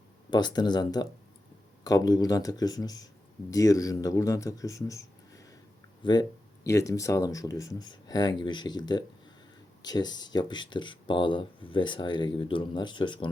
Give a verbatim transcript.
bastığınız anda kabloyu buradan takıyorsunuz. Diğer ucunu da buradan takıyorsunuz. Ve iletimi sağlamış oluyorsunuz. Herhangi bir şekilde kes, yapıştır, bağla vesaire gibi durumlar söz konusu.